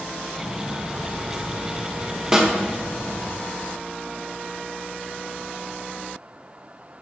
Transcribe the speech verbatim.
(no speech)